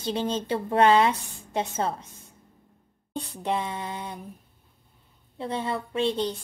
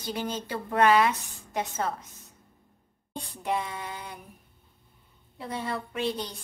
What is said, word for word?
You need to brush the sauce. It's done. Look at how pretty.